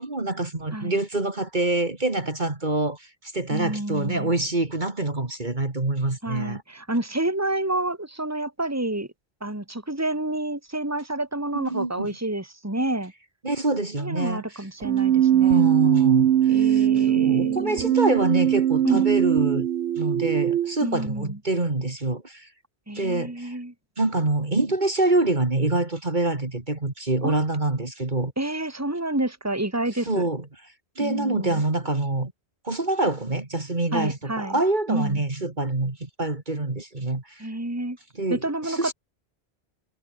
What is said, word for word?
もうなんかそのはい。流通の過程でなんかちゃんとしてうーたら、きっとね、美味ん。しくなってんのかもしれないと思いますね。はい。あの、精米も、その、やっぱり、あの、直前に精米されたものの方が美味しいですしね。ね、そうですっていうのもあよね。るかもしれないですうね。ーん。そう、おええ。米自体はね、結構食べるので、スうーパーでも売っん。てるんですよ。えで、え。なんかあの、インドネシア料理がね、意外と食べられてて、こっちオあ、ランダなんですけど。ええ、そうなんですか。意外です。そう。うーで、なのであん。の、なんかあの、細長いお米、ジャスミンラはいイスとか、あはい。あいうのはね、うん。スーパーでもいっぱい売ってるんですよね。へえ。ベで、トナムのかす